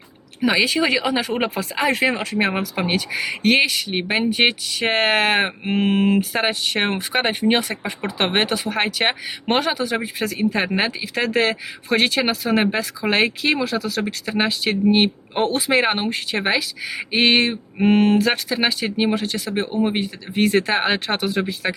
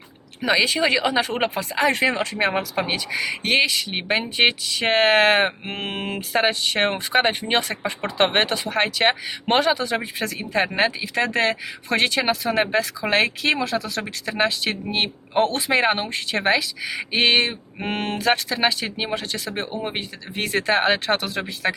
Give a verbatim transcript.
No, jeśli chodzi o nasz urlop w Polsce, a już wiem, o czym miałam wam wspomnieć. Jeśli będziecie mm, starać się składać wniosek paszportowy, to słuchajcie, można to zrobić przez internet i wtedy wchodzicie na stronę bez kolejki, można to zrobić czternaście dni, o ósmej rano musicie wejść i mm, za czternaście dni możecie sobie umówić wizytę, ale trzeba to zrobić tak